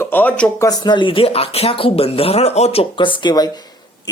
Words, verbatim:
અચોક્કસના લીધે આખે આખું બંધારણ અચોક્કસ કહેવાય.